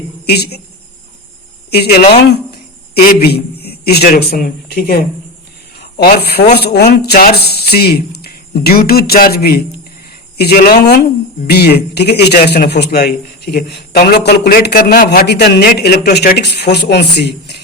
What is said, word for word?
Is is along A B, इस direction में, ठीक है। और force on charge C due to charge B is along on B ए, ठीक है, इस डायरेक्शन में फोर्स लगाई, ठीक है। तो हम लोग कैलकुलेट करना what is the net electrostatics force on C,